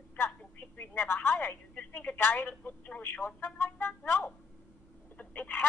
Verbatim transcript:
disgusting pit we'd never hire you. Do you think a guy would do a short film like that? No. It